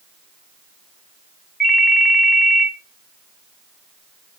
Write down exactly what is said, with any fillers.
(no speech)